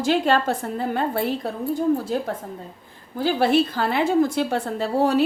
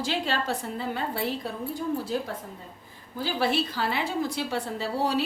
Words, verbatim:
मुझे क्या पसंद है मैं वही करूँगी जो मुझे पसंद है, मुझे वही खाना है जो मुझे पसंद है, वो नहीं